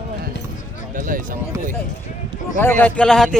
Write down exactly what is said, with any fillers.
Dala, isang po eh. Kaya kahit kalahati